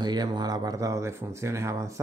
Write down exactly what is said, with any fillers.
Iremos al apartado de funciones avanzadas.